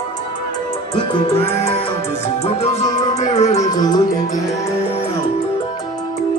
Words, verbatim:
Look around, there's some windows on a mirror that you're looking down.